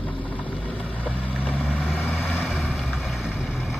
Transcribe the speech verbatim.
(no speech)